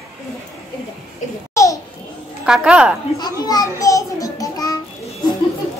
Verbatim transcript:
Kakak.